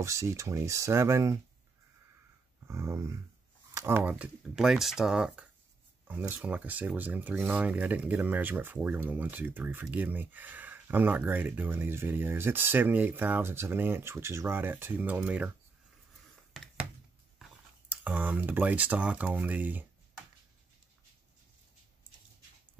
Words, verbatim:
C twenty-seven. Um, oh, I did, the blade stock on this one, like I said, was M three ninety. I didn't get a measurement for you on the one two three. Forgive me. I'm not great at doing these videos. It's seventy-eight thousandths of an inch, which is right at two millimeter. Um, the blade stock on the